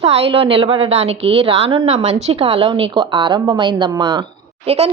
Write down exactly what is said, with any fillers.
స్థాయిలో నిలబడడానికి రానున్న మంచి కాలం నీకు ఆరంభమైందమ్మా. ఇక